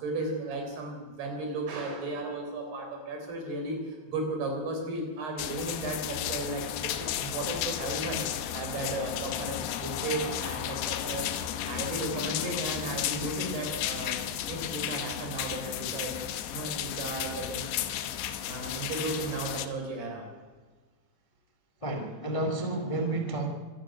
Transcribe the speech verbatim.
So it is like some, when we look that they are also a part of that, so it's really good to talk because we are living in that sector. Like it's important to everyone have that uh, proper usage and structure. I highly recommend it and I will using that uh, things which are happen nowadays because you know these are uh, introduced in now technology era. Fine. And also, when we talk